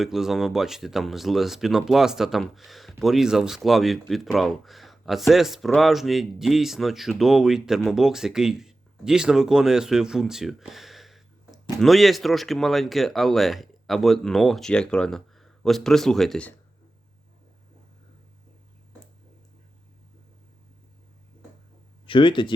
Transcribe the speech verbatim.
Звикли з вами бачити, там з пінопласта там порізав, склав і відправив. А це справжній, дійсно чудовий термобокс, який дійсно виконує свою функцію. Ну, є трошки маленьке але, або но, чи як правильно. Ось прислухайтесь. Чуєте?